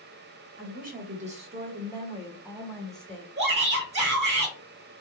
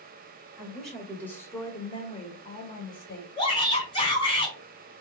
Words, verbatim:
I wish I could destroy the memory of all my mistakes. What are you doing?!